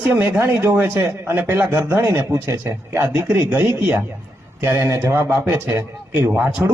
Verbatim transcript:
મેઘાણી જોવે છે અને પેલા ગરધણીને પૂછે છે કે આ દીકરી ગઈ ક્યાં? ત્યારે એને જવાબ આપે છે કે વાછડું